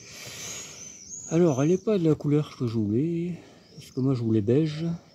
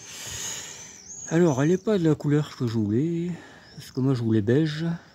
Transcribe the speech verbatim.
Alors, elle n'est pas de la couleur que je voulais, parce que moi je voulais beige.